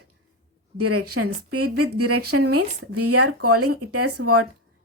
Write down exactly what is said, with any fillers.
direction. Speed with direction means we are calling it as what?